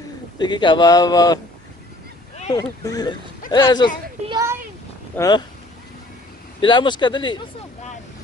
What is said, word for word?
Sige ka, ma... ma... Eh, sus... Ha? Pilamos ka, dali.